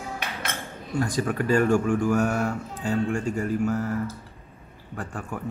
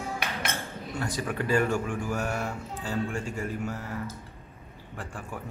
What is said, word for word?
Nasi perkedel dua puluh dua, ayam gulai tiga puluh lima, batako